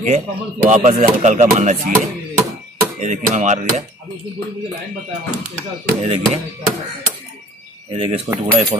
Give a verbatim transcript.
वापस से हल्का हल्का मारना चाहिए। ये देखिए मैं मार दिया, ये देखिए, ये देखिए इसको टुकड़ा